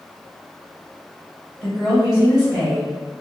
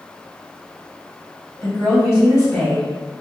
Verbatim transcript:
The girl using the spade